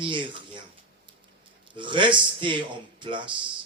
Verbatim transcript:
n'y est rien. Restez en place